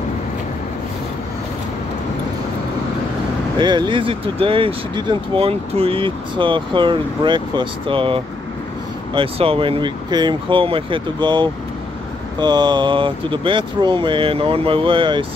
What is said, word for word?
Yeah, Lizzie today, she didn't want to eat uh, her breakfast. Uh, I saw when we came home, I had to go uh, to the bathroom, and on my way I